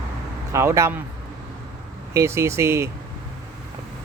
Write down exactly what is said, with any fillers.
ขาวดำ เอ ซี ซี